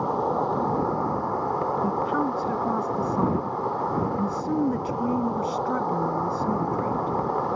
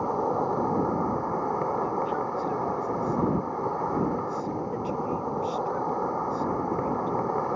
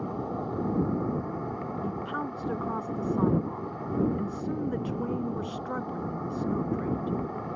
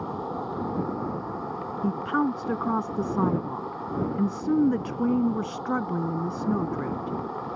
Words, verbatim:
He pounced across the sun, and soon the twain were struggling in the snowdrift.